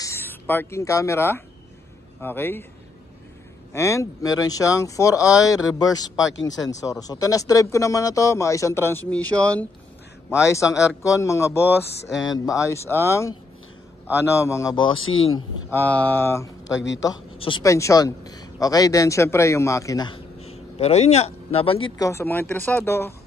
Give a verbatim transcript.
parking camera. Okay. And meron siyang four eye reverse parking sensor. So tinest drive ko naman na to. Maayos ang transmission, maayos ang aircon mga boss, and maayos ang ano mga bossing uh, tag dito, suspension. Okay, then syempre yung makina. Pero yun nga, nabanggit ko sa mga interesado,